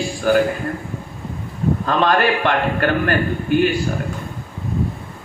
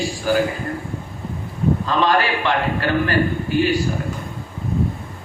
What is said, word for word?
सर्ग है। हमारे पाठ्यक्रम में द्वितीय सर्ग